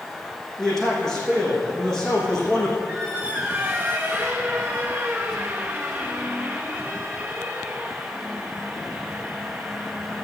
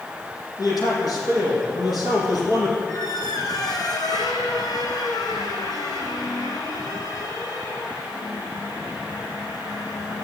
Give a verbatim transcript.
The attack has failed, and the South has won it.